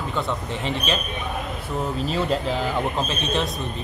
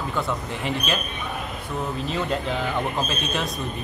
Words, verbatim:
because of the handicap. So we knew that uh, our competitors would be